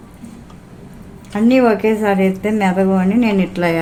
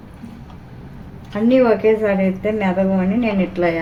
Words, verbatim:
అన్నీ ఒకేసారి వేస్తే మెదగని నేను ఇట్లా